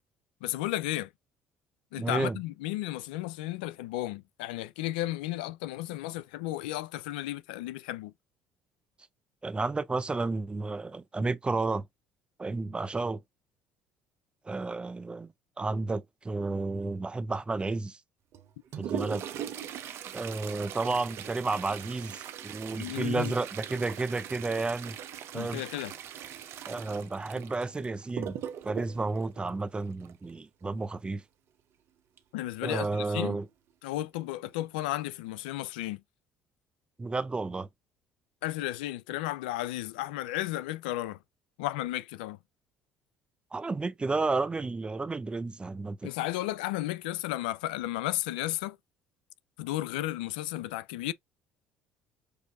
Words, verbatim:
بس بقول لك ايه، انت عامه ايه. مين من الممثلين المصريين انت بتحبهم؟ يعني احكي لي كده، مين الاكتر ممثل مصري بتحبه، وايه اكتر فيلم ليه بتح... ليه بتحبه؟ يعني عندك مثلا آه، امير كرارة، فاهم؟ بعشقه. آه، عندك آه، بحب احمد عز، خد بالك. آه، طبعا كريم عبد العزيز والفيل مم. الازرق ده كده كده كده يعني. ده كده فاهم؟ كده. آه، بحب آسر ياسين، كاريزما موت عامة، دمه خفيف. انا بالنسبه لي اسر ياسين آه، هو التوب التوب واحد عندي في الممثلين المصريين. بجد والله. اسر ياسين، كريم عبد العزيز، احمد عز، امير كرارة، واحمد مكي طبعا. احمد مكي ده راجل راجل برنس عامة. بس عايز اقول لك احمد مكي لسه لما ف... لما مثل لسه في دور غير المسلسل بتاع الكبير،